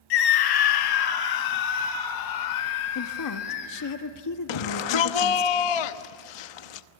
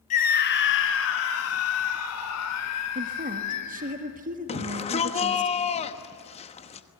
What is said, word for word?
In fact, she had repeatedly made efforts.